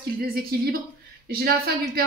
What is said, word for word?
qu'il déséquilibre. J'ai la fin du